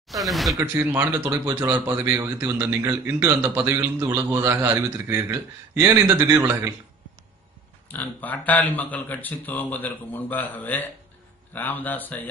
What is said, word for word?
மக்கள் கட்சியின் மாநில துணை பொதுச் செயலாளர் பதவியை வகித்து வந்த நீங்கள் இன்று அந்த பதவியிலிருந்து விலகுவதாக அறிவித்திருக்கிறீர்கள். ஏன் இந்த திடீர் விலகல்? நான் பாட்டாளி மக்கள் கட்சி துவங்குவதற்கு முன்பாகவே ராமதாஸ் ஐயா